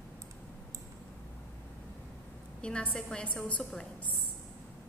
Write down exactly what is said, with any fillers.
E na sequência o suplex.